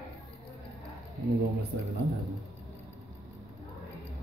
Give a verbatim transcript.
Não vou mostrar nada.